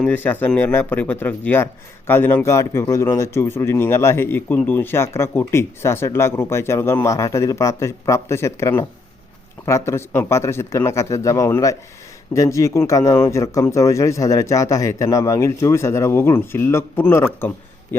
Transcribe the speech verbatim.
शासन निर्णय परिपत्रक जी आर काल दिनांक आठ फेब्रुवारी दोन हजार चोवीस रोजी निघाला आहे। एकूण दोनशे अकरा कोटी सहासष्ट लाख रुपयाचे अनुदान महाराष्ट्रातील प्राप्त प्राप्त शेतकऱ्यांना पात्र पात्र शेतकऱ्यांना खात्यात जमा होणार आहे। ज्यांची एकूण कांदा अनुदानाची रक्कम चव्वेचाळीस हजाराच्या आत आहे त्यांना मागील चोवीस हजार वगळून शिल्लक पूर्ण रक्कम